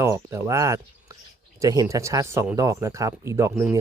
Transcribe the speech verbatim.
ดอกแต่ว่าจะเห็นชัดๆสองดอกนะครับอีกดอกหนึ่งเนี่ย